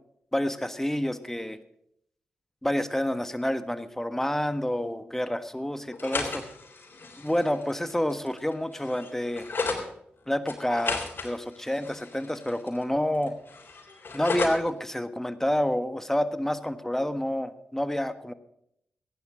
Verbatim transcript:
varios casillos que varias cadenas nacionales van informando, guerra sucia y todo esto. Bueno, pues esto surgió mucho durante la época de los ochenta, setenta, pero como no, no había algo que se documentara o, o estaba más controlado, no, no había como